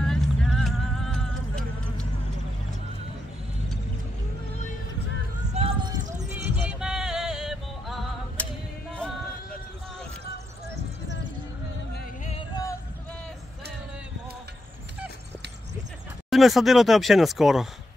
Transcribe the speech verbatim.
Sme sa dilo to občas skoro.